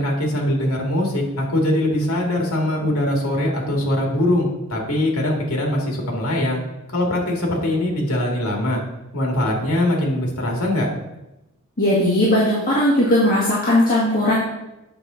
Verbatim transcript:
kaki sambil dengar musik, aku jadi lebih sadar sama udara sore atau suara burung. Tapi kadang pikiran masih suka melayang. Kalau praktik seperti ini dijalani lama, manfaatnya makin terasa nggak? Jadi banyak orang juga merasakan campuran